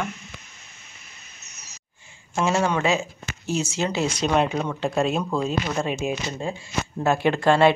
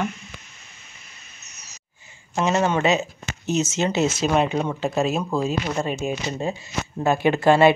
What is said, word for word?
അങ്ങനെ നമ്മുടെ ഈസിയും ടേസ്റ്റിയുമായിട്ടുള്ള മുട്ടക്കറിയും പൂരിയും ഇവിടെ റെഡി ആയിട്ടുണ്ട്. ഉണ്ടാക്കിയെടുക്കാനായിട്ട്